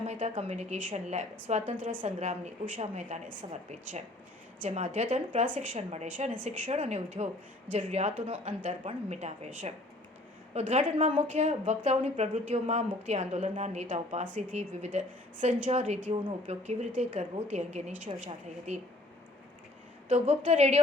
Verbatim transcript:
Mehta communication lab સ્વાતંત્ર્ય સંગ્રામની ઉષા મહેતાને સમર્પિત છે, જેમાં અદ્યતન પ્રશિક્ષણ મળે છે અને શિક્ષણ અને ઉદ્યોગ જરૂરિયાતોનો અંતર પણ મિટાવે છે. ઉદ્ઘાટનમાં મુખ્ય વક્તાઓની પ્રવૃત્તિઓમાં મુક્તિ આંદોલનના નેતાઓ પાસેથી વિવિધ સંચાર રીતિઓનો ઉપયોગ કેવી રીતે કરવો તે અંગેની ચર્ચા થઈ હતી. તો ગુપ્ત રેડિયો